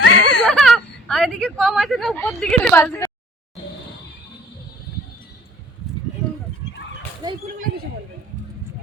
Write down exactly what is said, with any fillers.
আর এদিকে কম আছে না উপর দিকে এই ফুলগুলো কিছু বলবে